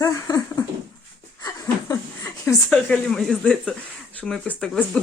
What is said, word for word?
І взагалі, мені здається, що ми якось так весь будинок